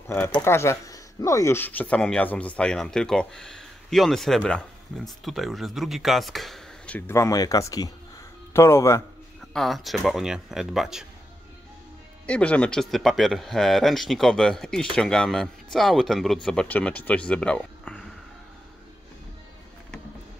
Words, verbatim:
pokażę. No i już przed samą jazdą zostaje nam tylko jony srebra. Więc tutaj już jest drugi kask, czyli dwa moje kaski torowe, a trzeba o nie dbać. I bierzemy czysty papier ręcznikowy i ściągamy cały ten brud. Zobaczymy, czy coś zebrało.